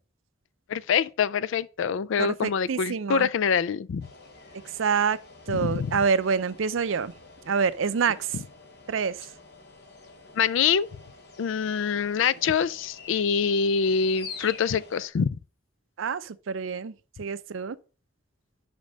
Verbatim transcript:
Perfecto, perfecto. Un juego como de cultura Perfectísimo. general. Exacto. A ver, bueno, empiezo yo. A ver, snacks. Tres. Maní, mm, nachos y frutos secos. Ah, súper bien. ¿Sigues tú?